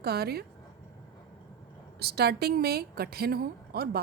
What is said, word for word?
कार्य स्टार्टिंग में कठिन हो और